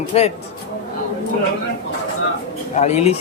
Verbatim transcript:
আর ইলিশ